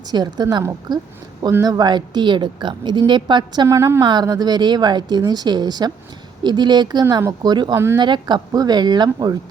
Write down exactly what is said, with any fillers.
ചേർത്ത് നമുക്ക് ഒന്ന് വഴറ്റിയെടുക്കാം. ഇതിൻ്റെ പച്ചമണം മാറുന്നത് വരെ വഴറ്റിയതിന് ശേഷം ഇതിലേക്ക് നമുക്കൊരു ഒന്നര കപ്പ് വെള്ളം ഒഴിച്ച്